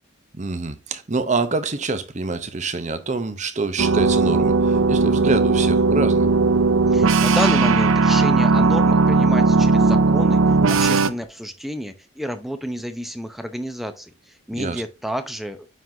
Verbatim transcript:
Мгм. Ну, а как сейчас принимается решение о том, что считается нормой, если взгляды у всех разные? На данный момент решение о нормах принимается через законы, общественные обсуждения и работу независимых организаций. Медиа Ясно. также